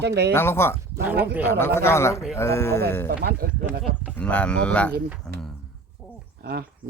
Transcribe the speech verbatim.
จังไดนั่งลงพ่อนั่งลงเตี้ยนั่งลงเตี้ยเออประมาณเออนะครับนั่นละอ่ะ